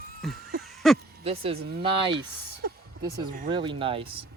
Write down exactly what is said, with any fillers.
This is nice. This is really nice.